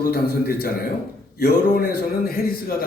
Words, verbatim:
당선됐잖아요. 여론에서는 해리스가